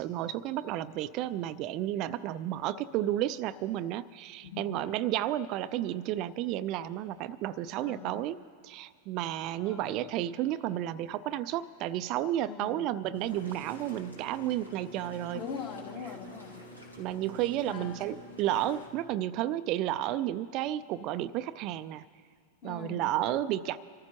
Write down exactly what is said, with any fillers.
Tự ngồi xuống cái bắt đầu làm việc á, mà dạng như là bắt đầu mở cái to-do list ra của mình á, em ngồi em đánh dấu, em coi là cái gì em chưa làm, cái gì em làm á, là phải bắt đầu từ sáu giờ tối. Mà như vậy á, thì thứ nhất là mình làm việc không có năng suất, tại vì sáu giờ tối là mình đã dùng não của mình cả nguyên một ngày trời rồi. Đúng rồi, đúng rồi, đúng rồi. Mà nhiều khi á, là mình sẽ lỡ rất là nhiều thứ á chị, lỡ những cái cuộc gọi điện với khách hàng nè, rồi lỡ bị chập